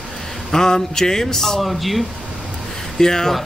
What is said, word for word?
Um, James? Oh, you? Yeah. What?